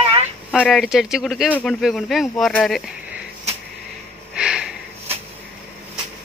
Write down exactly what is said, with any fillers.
அவர் அடிச்சு அடிச்சு கொடுக்க இவர் கொண்டு போய் கொண்டு போய் அங்கே போடுறாரு.